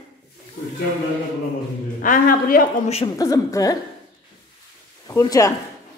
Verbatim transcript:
Gülcan ben de bulamadım diyor. Aha buraya okumuşum kızım kız. Gülcan.